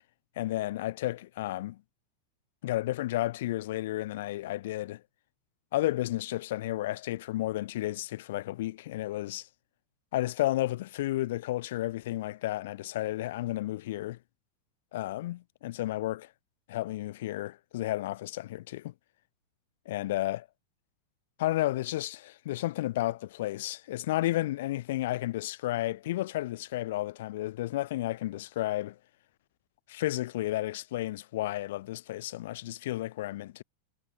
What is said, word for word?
And then I took, um, got a different job two years later. And then I, I did other business trips down here where I stayed for more than two days, I stayed for like a week. And it was, I just fell in love with the food, the culture, everything like that. And I decided I'm going to move here. Um, and so my work helped me move here because they had an office down here too. And uh, I don't know, there's just there's something about the place. It's not even anything I can describe. People try to describe it all the time, but there's, there's nothing I can describe physically that explains why I love this place so much. It just feels like where I'm meant to.